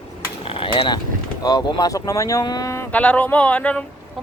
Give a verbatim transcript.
Ayan na. Oh, pumasok naman yung kalaro mo. Ano